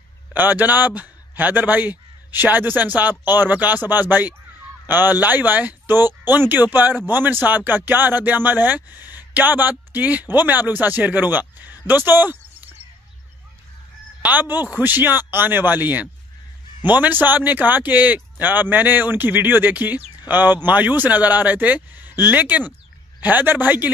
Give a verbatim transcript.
जनाब हैदर भाई, शाहिद हुसैन साहब और वकास अब्बास भाई लाइव आए तो उनके ऊपर मोमिन साहब का क्या रद्द अमल है, क्या बात की, वो मैं आप लोगों के साथ शेयर करूंगा। दोस्तों अब खुशियां आने वाली हैं। मोमिन साहब ने कहा कि आ, मैंने उनकी वीडियो देखी, मायूस नजर आ रहे थे, लेकिन हैदर भाई की